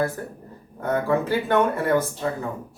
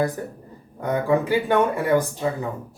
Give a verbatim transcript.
আছে concrete noun and abstract noun.